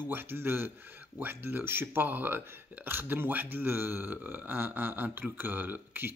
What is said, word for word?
واحد ال واحد شي با خدم واحد ان تروك كي